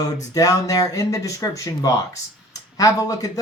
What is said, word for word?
down there in the description box. Have a look at those.